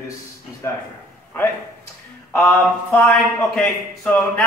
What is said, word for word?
this is that. All right? Um, fine. Okay. So now.